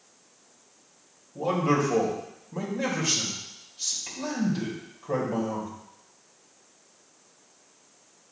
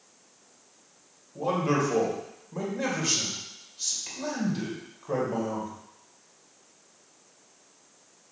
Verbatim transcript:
"Wonderful! Magnificent! Splendid!" cried my uncle.